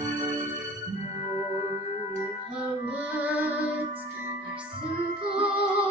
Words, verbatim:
Her words are simple.